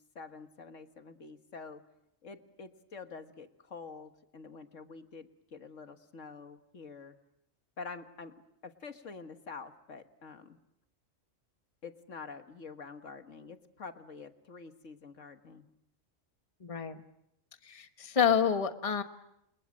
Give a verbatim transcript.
seven, seven A, seven B. So it, it still does get cold in the winter. We did get a little snow here, but I'm, I'm officially in the south, but um, it's not a year-round gardening. It's probably a three-season gardening. Right. So um,